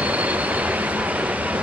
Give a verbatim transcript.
(no speech)